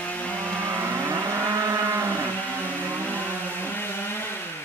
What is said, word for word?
(no speech)